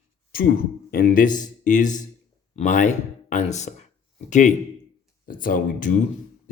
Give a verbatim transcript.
two. And this is my answer. Okay, that's how we do